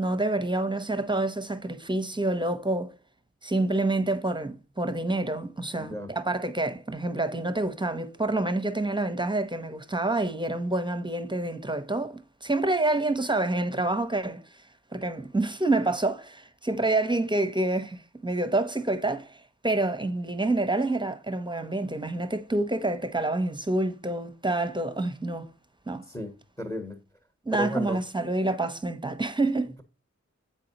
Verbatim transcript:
No debería uno hacer todo ese sacrificio loco simplemente por, por dinero. O sea, Ya. aparte que, por ejemplo, a ti no te gustaba, a mí por lo menos yo tenía la ventaja de que me gustaba y era un buen ambiente dentro de todo. Siempre hay alguien, tú sabes, en el trabajo que, porque me pasó, siempre hay alguien que, que es medio tóxico y tal, pero en líneas generales era, era un buen ambiente. Imagínate tú que ca- te calabas insultos, tal, todo. Ay, no, no. Sí, terrible. Pero Nada como la bueno, salud y la paz mental.